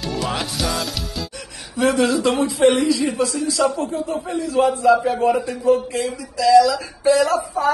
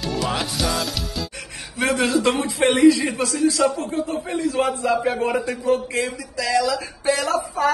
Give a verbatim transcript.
WhatsApp. Meu Deus, eu tô muito feliz, gente. Vocês não sabem por que eu tô feliz. O WhatsApp agora tem bloqueio de tela pela fa...